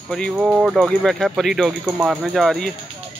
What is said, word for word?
परी वो डॉगी बैठा है, परी डॉगी को मारने जा रही है।